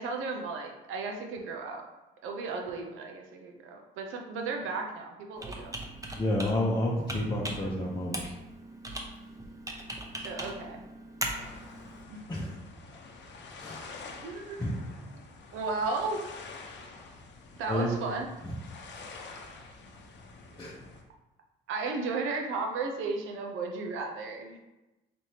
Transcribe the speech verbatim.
told him like I guess it could grow out. It'll be ugly, but I guess it could grow. But some, but they're back now. People like them. Yeah, I'll, I'll have to keep up first that moment. So okay. Well, that was fun. I enjoyed our conversation of Would You Rather.